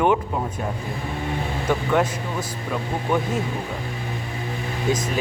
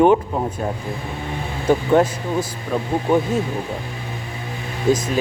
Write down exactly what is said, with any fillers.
चोट पहुंचाते हो तो कष्ट उस प्रभु को ही होगा। इसलिए